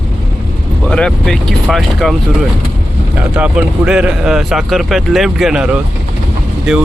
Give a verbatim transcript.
बऱ्यापैकी फास्ट काम सुरू आहे. आता आपण पुढे साखरप्यात लेफ्ट घेणार आहोत.